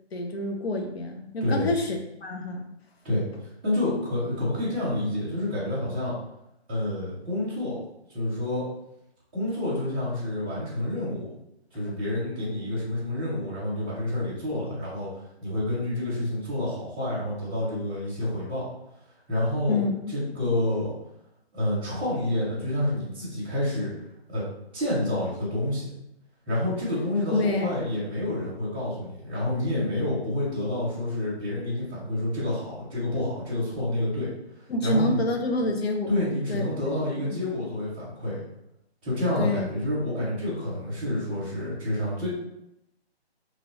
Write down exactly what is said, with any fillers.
得就是过一遍，就刚开对始的话哈。对，那就可可不可以这样理解？就是感觉好像，呃，工作就是说，工作就像是完成任务，就是别人给你一个什么什么任务，然后你就把这个事儿给做了，然后你会根据这个事情做的好坏，然后得到这个一些回报。然后嗯。这个，呃，创业呢，就像是你自己开始呃建造一个东西，然后这个东西的好坏对。也没有人会告诉你，然后你也没有不会得到说是别人给你反馈说这个好，这个不好，这个错，那个对，你只然后能得到最后的结果。对你只能对。得到一个结果作为反馈，就这样的感觉，对。就是我感觉这个可能是说是智商最